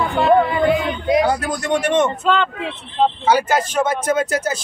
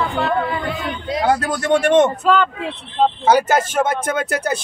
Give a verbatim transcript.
দেবো দেবো দেবো সব দিয়েছি সব চারশো বাচ্চা বাচ্চা চারশো